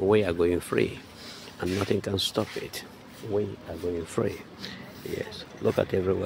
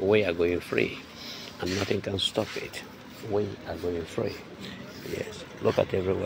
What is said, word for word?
We are going free, and nothing can stop it. We are going free. Yes, look at everywhere.